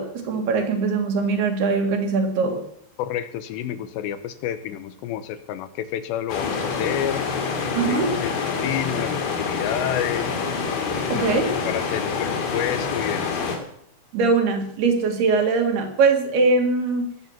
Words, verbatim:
pues como para que empecemos a mirar ya y organizar todo. Correcto, sí, me gustaría pues que definamos como cercano a qué fecha lo vamos a hacer, Ujú. definimos el destino, las actividades, Ok. como para hacer el presupuesto y demás. De una, listo, sí, dale de una. Pues em,